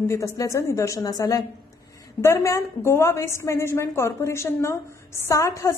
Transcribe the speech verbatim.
देत असल्याचं निदर्शनास आलंय. दरम्यान गोवा वेस्ट मॅनेजमेंट कॉर्पोरेशननं साठ